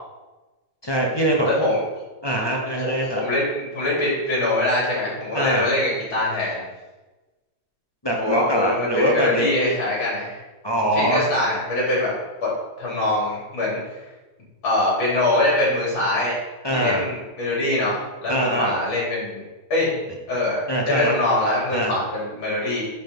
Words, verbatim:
ใช่พี่เลยบอกแล้วผมอ่าฮะอะไรเลยต่อผมเล่นผมเล่นเปียโนไม่ได้ใช่ไหมผมก็อ่เลยมาเล่นากับกีตาร์แทนแบบผมว่าผมเหมือนกันเหรอหรือมันเป็นว่าแบบไหนเมโลดี้คล้ายๆกันอ๋อฟิงเกอร์สไตล์มันจะเป็นแบบกดทำนองเหมือนเอ่อเปียโนก็จะเป็นมือซ้ายอ่ที่เล่นาเมโลดี้เนาะแล้วอ่าอ่ามือขวาเล่นเป็นเอ้ยเอออ่าใช่เล่นเป็นทำนองแล้วมือขวาเป็นเมโลดี้